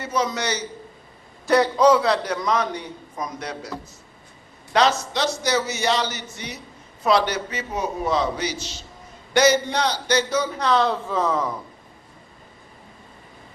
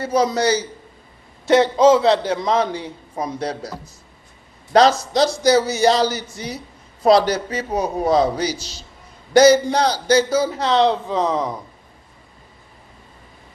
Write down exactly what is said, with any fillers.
people may take over the money from the banks. That's, that's the reality for the people who are rich. They, not, they don't have... Uh,